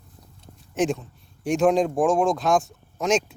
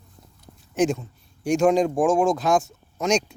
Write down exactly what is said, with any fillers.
এই দেখুন এই ধরনের বড় বড় ঘাস অনেক